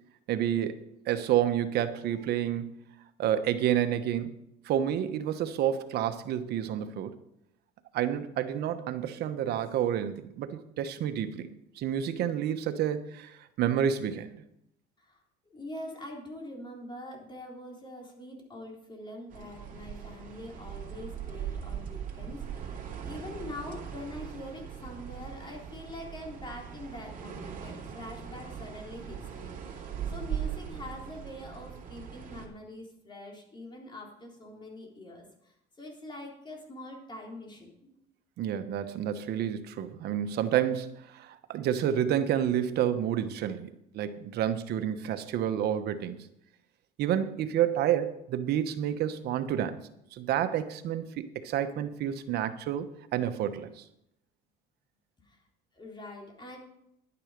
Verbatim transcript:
Maybe a song you kept replaying uh, again and again. For me, it was a soft classical piece on the flute. I, n- I did not understand the raga or anything, but it touched me deeply. See, music can leave such a memories behind. Yes, I do remember there was a sweet old film that my family always played on weekends. Even now, when I hear it somewhere, I feel like I'm back in that moment, like flashback suddenly hits me. So, music has a way of keeping memories fresh even after so many years. So, it's like a small time machine. Yeah, that's that's really true. I mean, sometimes uh, just a rhythm can lift our mood instantly, like drums during festival or weddings. Even if you're tired, the beats make us want to dance. So that excitement, fe- excitement feels natural and effortless. Right. And